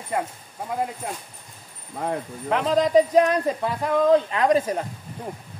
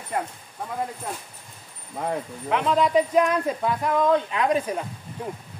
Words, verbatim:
Vamos a darle chance. Vamos a darte chance. Pasa hoy. Ábresela. Tú.